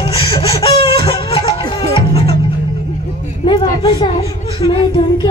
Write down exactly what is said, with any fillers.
मैं वापस आ मैं धुन के